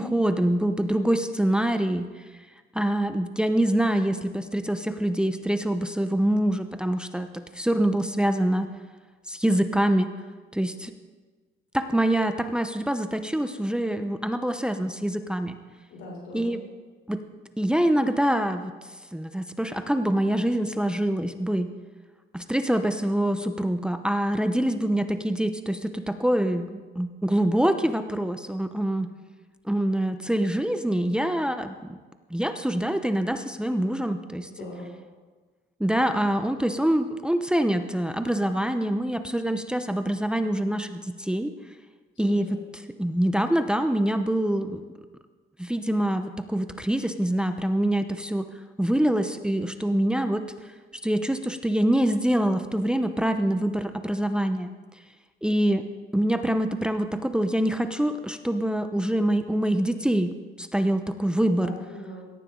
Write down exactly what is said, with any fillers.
ходом, был бы другой сценарий. А, я не знаю, если бы я встретила всех людей, встретила бы своего мужа, потому что это все равно было связано с языками. То есть так моя, так моя судьба заточилась уже, она была связана с языками. И вот я иногда вот, спрашиваю, а как бы моя жизнь сложилась бы? А встретила бы я своего супруга, а родились бы у меня такие дети? То есть это такой глубокий вопрос, он, он, он цель жизни. Я, я обсуждаю это иногда со своим мужем. То есть, да, он, то есть он, он ценит образование. Мы обсуждаем сейчас об образовании уже наших детей. И вот недавно, да, у меня был, видимо, вот такой вот кризис, не знаю, прям у меня это все вылилось, и что у меня вот, что я чувствую, что я не сделала в то время правильный выбор образования. И у меня прям это прям вот такое было. Я не хочу, чтобы уже мои, у моих детей стоял такой выбор.